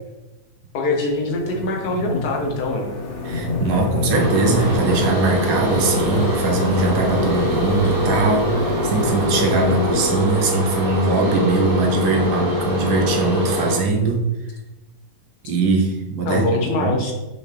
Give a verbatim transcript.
Qualquer dia a gente vai ter que marcar um jantar, então, né? Não, com certeza. Já deixar marcado assim, fazer um jantar pra todo mundo e tal. Sempre fui muito chegado na cozinha, sempre foi um hobby meu, uma diver... uma- que eu me divertia muito fazendo. E, Tá bom modéstia. demais.